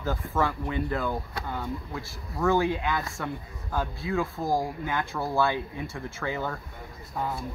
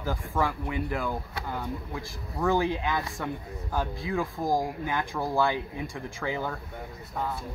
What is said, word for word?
the front window, um, which really adds some uh, beautiful natural light into the trailer. Um,